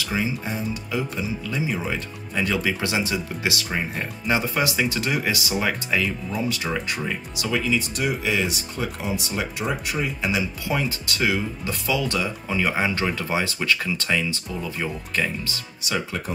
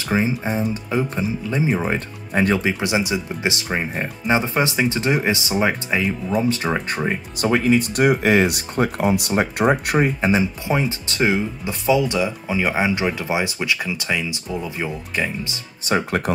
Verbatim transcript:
screen and open Limuroid, and you'll be presented with this screen here. Now the first thing to do is select a ROMs directory. So what you need to do is click on select directory and then point to the folder on your Android device which contains all of your games. So click on